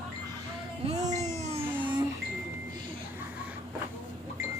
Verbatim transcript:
Hmm.